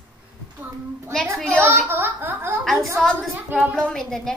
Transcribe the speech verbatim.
Next video, I'll solve this problem in the next